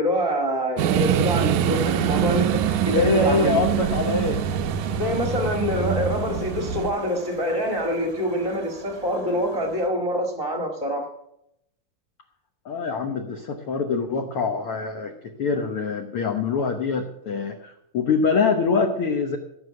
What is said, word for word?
Però زي مثلا الرابر زي دسوا بعض بس في اغاني على اليوتيوب، انما دسات في ارض الواقع دي اول مره اسمع عنها بصراحه. اه يا عم الدسات في ارض الواقع آه، كتير آه، بيعملوها ديت آه، وبيبقى لها دلوقتي زي